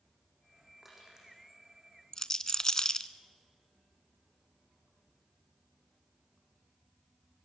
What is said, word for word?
(no speech)